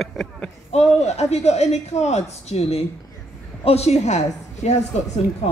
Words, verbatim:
Oh, have you got any cards, Julie? Oh, she has. She has got some cards.